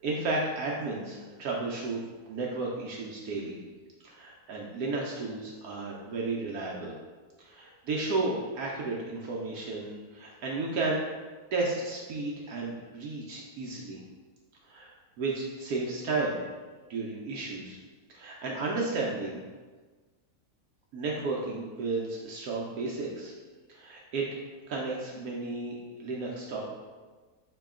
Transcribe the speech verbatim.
In fact, admins troubleshoot network issues daily, and Linux tools are very reliable. They show accurate information, and you can test speed and reach easily, which saves time during issues. And understanding networking builds strong basics. It connects many Linux top